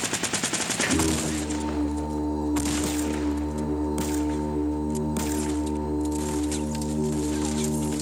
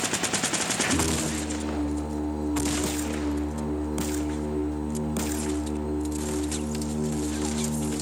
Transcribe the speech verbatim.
(no speech)